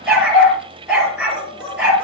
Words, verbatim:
(no speech)